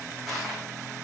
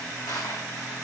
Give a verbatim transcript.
(no speech)